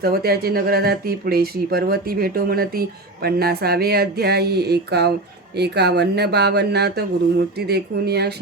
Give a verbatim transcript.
चवथ्याचे नगराधाती. पुढे श्री पर्वती भेटो म्हणती. पन्नासावे अध्यायी. एकाव एकावन्न बावन्नात गुरुमूर्ती देखून या